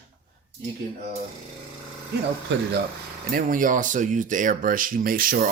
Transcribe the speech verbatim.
you can, uh, you know, put it up. And then when you also use the airbrush, you make sure